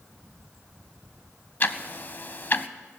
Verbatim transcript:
(no speech)